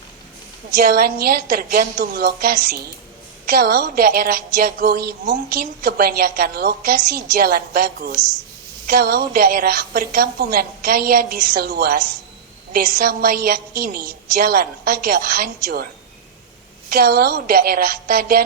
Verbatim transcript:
Jalannya tergantung lokasi. Kalau daerah Jagoi mungkin kebanyakan lokasi jalan bagus. Kalau daerah perkampungan kaya di seluas Desa Mayak ini jalan agak hancur. Kalau daerah Tadan